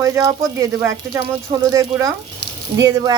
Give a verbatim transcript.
হয়ে যাওয়ার পর দিয়ে দেবো একটা চামচ হলুদের গুঁড়া, দিয়ে দেবো